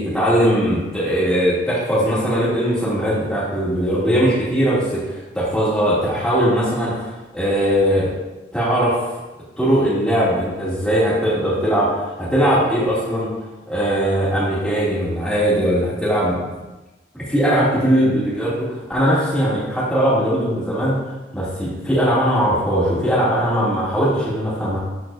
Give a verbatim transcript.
تتعلم ت- تحفظ مثلا المسميات بتاعت البلياردو، هي مش كتيرة بس تحفظها. تحاول مثلا آه، تعرف طرق اللعب، انت ازاي هتقدر تلعب، هتلعب ايه اصلا، آه، امريكاني ولا عادي، ولا هتلعب في العاب كتير للبلياردو. انا نفسي يعني حتى بلعب بلياردو من زمان، بس في العاب انا ما اعرفهاش، وفي العاب انا ما ما حاولتش ان انا افهمها.